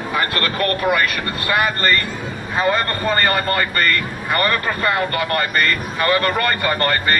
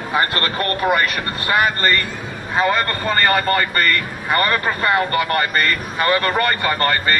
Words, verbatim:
and to the corporation. And sadly, however funny I might be, however profound I might be, however right I might be,